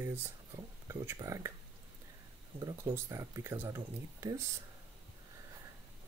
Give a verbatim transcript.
is oh, coach bag. I'm gonna close that because I don't need this.